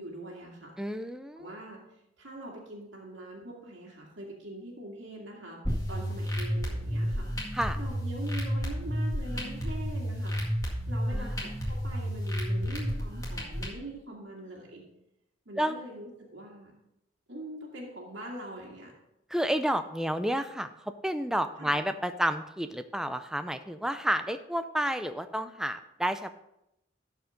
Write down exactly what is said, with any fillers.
อยู่ด้วยอะค่ะ อืแต่ว่าม ถ้าเราไปกินตามร้านทั่วไปอะค่ะ เคยไปกินที่กรุงเทพนะคะ ตอนสมัยเรียน อย่างเงี้ยค่ะ ค่เต่ะ าเงี้ยวมีน้อยมาก ๆ เลย แล้วมันแห้งอะค่ะ แล้วเวลากัดเข้าไปมัน มันไม่มีความหอม มันไม่มีความมันเลย มันแล้ว ก็เลยรู้สึกว่า อืม ต้องเป็นของบ้านเรา อย่างเงี้ย คือไอ้ดอกเงี้ยวเนี่ยค่ะ เขาเป็นดอกคไ่ม้ะ แบบประจำถิ่นหรือเปล่าอะคะ? หมายถึงว่าหาได้ทั่วไป หรือว่าต้องหาได้เฉ